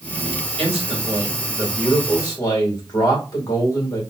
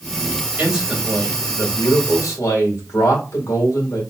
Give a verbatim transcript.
Instantly, the beautiful slave dropped the golden